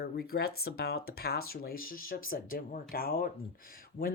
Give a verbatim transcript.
regrets about the past relationships that didn't work out, and when